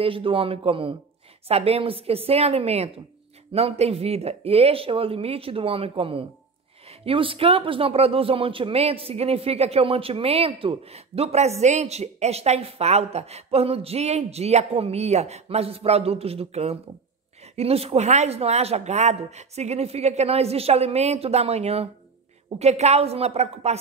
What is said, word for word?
desejo do homem comum. Sabemos que sem alimento não tem vida, e este é o limite do homem comum. E os campos não produzem mantimento, significa que o mantimento do presente está em falta, pois no dia em dia comia, mas os produtos do campo. E nos currais não haja gado, significa que não existe alimento da manhã, o que causa uma preocupação